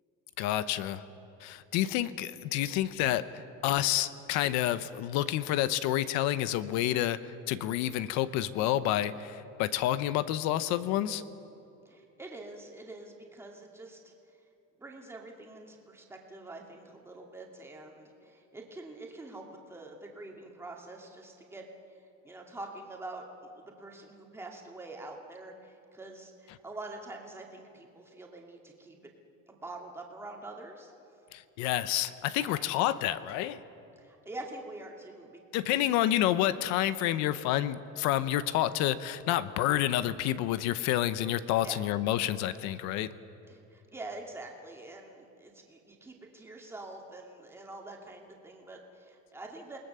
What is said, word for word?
Gotcha. Do you think do you think that us kind of looking for that storytelling is a way to to grieve and cope as well by by talking about those lost loved ones? It is, it is because it just brings everything into perspective, I think, a little bit, and it can it can help with the the grieving process just to get, you know, talking about the person who passed away out there, because a lot of times I think people feel they need to keep it bottled up around others. Yes. I think we're taught that, right? Yeah, I think we are too. be- Depending on, you know, what time frame you're fun from, you're taught to not burden other people with your feelings and your thoughts and Yeah, your emotions, I think, right? yeah, exactly. And it's you, you keep it to yourself and and all that kind of thing. But I think that